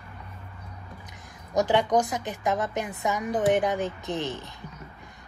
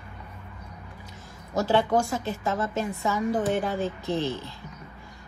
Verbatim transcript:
Otra cosa que estaba pensando era de que